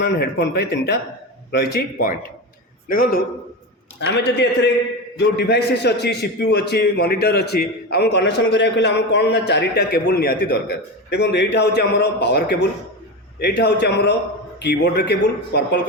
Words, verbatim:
and headphone पे तीन रही पॉइंट देखो आम जदि ए जो डिवाइसेस अच्छी सीपीयू अच्छी मॉनिटर अच्छी आम कनेक्शन करें आम कौन ना चारिटा केबुल निहाती दरकार देखो यहाँ हूँ आमर पावर केबुल यहाँ हूँ आमर कीबोर्ड केबुल पर्पल